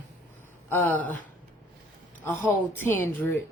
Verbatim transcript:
uh, a whole ten drip.